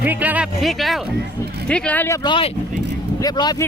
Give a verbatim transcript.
พลิกแล้วครับพลิกแล้วพลิกแล้วเรียบร้อยเรียบร้อยพลิก